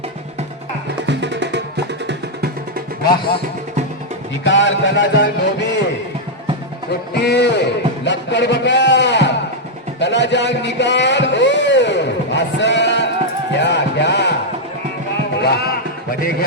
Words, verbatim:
विकार तलाजा नोबी सुट्टी लक्कड बघा तलाजा निकाल ओ असं घ्या घ्या वा मध्ये